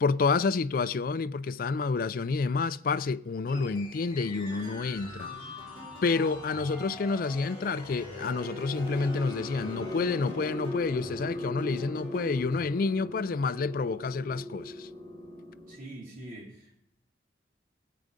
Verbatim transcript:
por toda esa situación y porque estaba en maduración y demás, parce, uno lo entiende y uno no entra. Pero a nosotros que nos hacía entrar, que a nosotros simplemente nos decían, no puede, no puede, no puede, y usted sabe que a uno le dicen no puede, y uno de niño, parce, más le provoca hacer las cosas. Sí, sí.